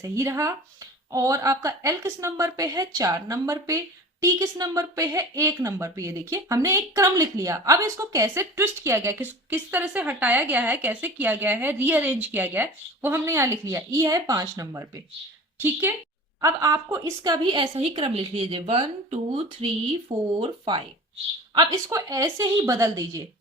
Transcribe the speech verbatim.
सही रहा। और आपका एल किस नंबर पे है, चार नंबर पे, टी किस नंबर पे है, एक नंबर पे। ये देखिए हमने एक क्रम लिख लिया। अब इसको कैसे ट्विस्ट किया गया, किस किस तरह से हटाया गया है, कैसे किया गया है, रीअरेंज किया गया है, वो हमने यहाँ लिख लिया। ई है पांच नंबर पे, ठीक है। अब आपको इसका भी ऐसा ही क्रम लिख लीजिए, one two three four five. अब इसको ऐसे ही बदल दीजिए,